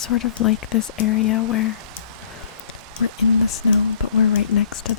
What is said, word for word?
sort of like this area where we're in the snow, but we're right next to